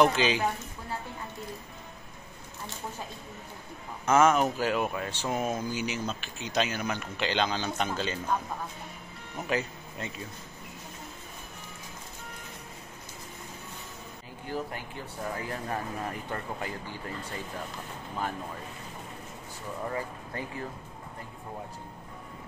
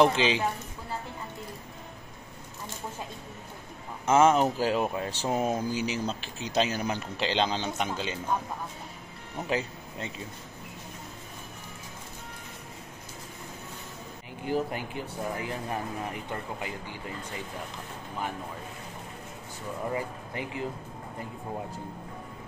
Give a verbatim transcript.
Okay. Gamit po natin until ano po siya eighteen thirty po. Ah, okay, okay. So, meaning makikita nyo naman kung kailangan ng tanggalin. No? Okay, thank you. Thank you, thank you sir. Ayan nga, uh, i-tour ko kayo dito inside the manor. So, alright, thank you. Thank you for watching.